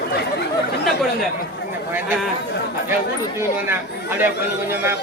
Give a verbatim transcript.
சின்ன குழந்தை வீடு தூக்கி வந்தா அப்படியே கொஞ்சம் கொஞ்சமா